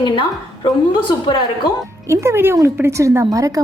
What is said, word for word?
ரொம்ப சூப்பரா இருக்கும். இந்த வீடியோ உங்களுக்கு பிடிச்சிருந்தா மறக்காம